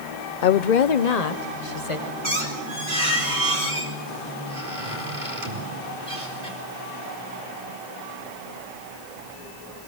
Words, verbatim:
I would rather not, she said.